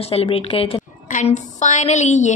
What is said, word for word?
Celebrate करे थे। And finally ये